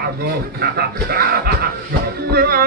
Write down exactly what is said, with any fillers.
boca.